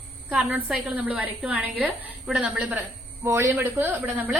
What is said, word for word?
Carnot cycle നമ്മൾ വരയ്ക്കുവാണെങ്കിൽ ഇവിടെ നമ്മൾ വോളിയം എടുക്കുന്നു, ഇവിടെ നമ്മൾ